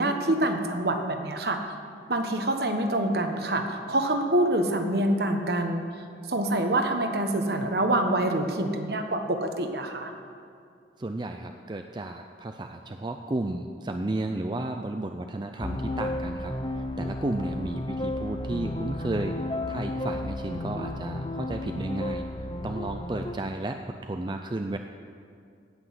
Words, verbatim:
ญาติที่ต่างจังหวัดแบบเนี้ยค่ะบางทีเข้าใจไม่ตรงกันค่ะเพราะคำพูดหรือสำเนียงต่างกันสงสัยว่าทำไมการสื่อสารระหว่างวัยหรือถิ่นถึงยากกว่าปกติอะค่ะส่วนใหญ่ครับเกิดจากภาษาเฉพาะกลุ่มสำเนียงหรือว่าบริบทวัฒนธรรมที่ต่างกันครับแต่ละกลุ่มเนี่ยมีวิธีพูดที่คุ้นเคยถ้าอีกฝ่ายไม่ชินก็อาจจะเข้าใจผิดได้ง่ายต้องลองเปิดใจและอดทนมากขึ้นเว้ย